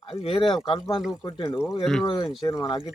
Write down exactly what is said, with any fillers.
అది వేరే కలుపు మందు కొట్టిండు ఎరువు చేను మన